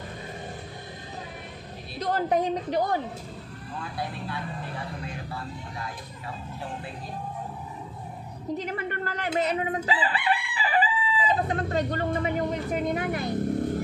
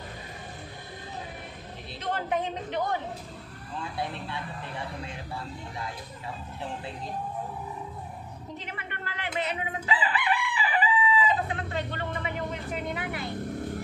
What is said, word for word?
Doon, tahimik doon. Mga tahimik natin, may kaso mahirap kami malayo. Tapos sa mabigit. Hindi naman doon malay, may ano naman to. Makalabas naman to, gulong naman yung wheelchair ni nanay.